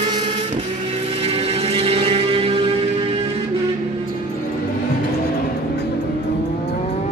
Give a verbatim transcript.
(no speech)